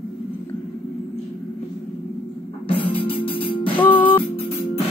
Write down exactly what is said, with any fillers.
(no speech)